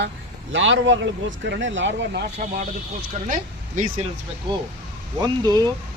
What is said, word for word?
ಲಾರ್ವಾಗಳಿಗೋಸ್ಕರನೇ larva ನಾಶ ಮಾಡೋದಕ್ಕೋಸ್ಕರನೇ ಮೀಸಲಿರಿಸಬೇಕು. ಒಂದು